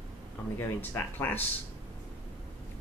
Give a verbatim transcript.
I'm going to go into that class.